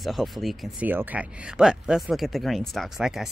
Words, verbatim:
So hopefully you can see okay. But let's look at the green stalks. Like I